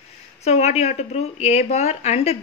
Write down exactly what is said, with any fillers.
So what you have to prove? A bar and